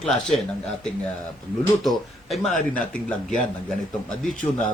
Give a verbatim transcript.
klase ng ating uh, pagluluto ay maaari nating lagyan ng ganitong additional